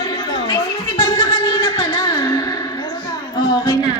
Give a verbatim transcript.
May sisipan ka kanina pa na. Oo, okay na.